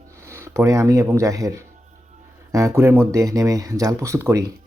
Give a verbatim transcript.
পরে আমি এবং জাহের কুলের মধ্যে নেমে জাল প্রস্তুত করি।